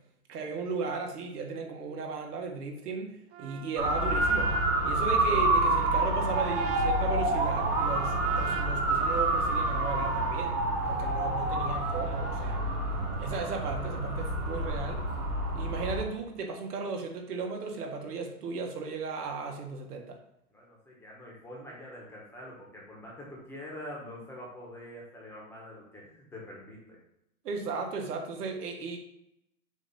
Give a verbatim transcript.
que había un lugar así, ya tenían como una banda de drifting y, y era durísimo. Y eso de que, de que si el carro pasaba de cierta velocidad, los, los, los vecinos lo perseguían a no ganar también, porque no, no tenían cómo, o sea, esa, esa parte, esa parte es muy real. Imagínate tú, te pasa un carro de doscientos kilómetros y la patrulla es tuya, solo llega a, a ciento setenta. No, no sé, ya no hay forma ya de alcanzarlo, porque por más que tú quieras, no se va a poder acelerar más de lo que te permite. Exacto, exacto. Entonces, eh, y